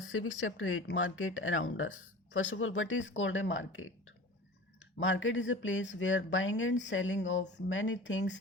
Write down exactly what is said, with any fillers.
Civics chapter eight, market around us. First of all, what is called a market? Market is a place where buying and selling of many things